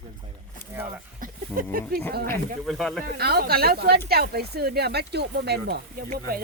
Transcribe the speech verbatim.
เกินไปแล้วไม่เอาละจุไปรอดเลยเอาก็แล้วชวนเจ้าไปซื้อเนี่ยมาจุโมเมนต์บอกยังบ่ไป